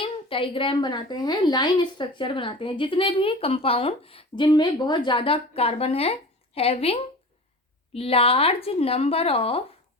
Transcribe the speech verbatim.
Diagram बनाते हैं, line structure बनाते हैं। जितने भी कंपाउंड जिनमें बहुत ज़्यादा कार्बन है, हैविंग लार्ज नंबर ऑफ